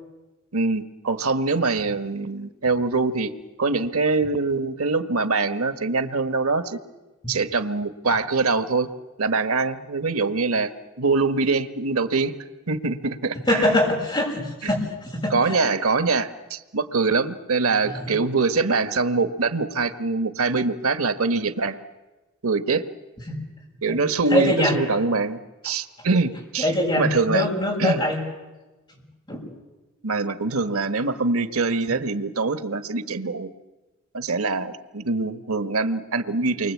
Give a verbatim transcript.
Ừm, còn không nếu mà ờ, theo ru thì có những cái cái lúc mà bàn nó sẽ nhanh hơn, đâu đó sẽ sẽ trầm một vài cơ đầu thôi là bàn ăn. Ví dụ như là vua luôn bi đen đầu tiên. Có nha, có nha, mắc cười lắm. Đây là kiểu vừa xếp bàn xong một đánh một hai một hai bên một phát là coi như dẹp bàn, người chết. Kiểu nó xui Thế thì cho nó xui dành, tận mạng. thế cho Mà dành thường là, nước nước trái cây. mà mà cũng thường là nếu mà không đi chơi đi thế thì buổi tối thường anh sẽ đi chạy bộ. Nó sẽ là thường anh anh cũng duy trì